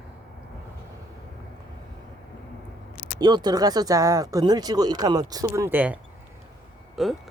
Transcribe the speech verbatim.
요 들어가서 자 그늘지고 이렇게 하면 추운데 응?